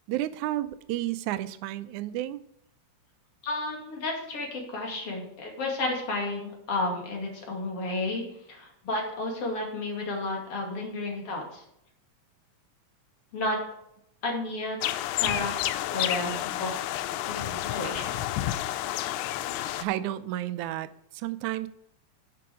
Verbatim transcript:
Did it have a satisfying ending? Um, that's a tricky question. It was satisfying um in its own way, but also left me with a lot of lingering thoughts. Not a neat product for the box is the situation. I don't mind that. Sometimes